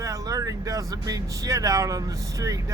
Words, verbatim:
That learning doesn't mean shit out on the street.